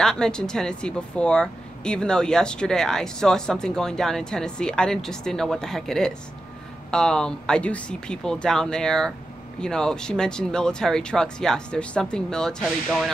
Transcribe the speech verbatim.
not mentioned Tennessee before, even though yesterday I saw something going down in Tennessee. I didn't just didn't know what the heck it is. Um, I do see people down there. You know, she mentioned military trucks. Yes, there's something military going on.